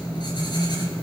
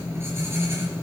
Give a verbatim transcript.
(no speech)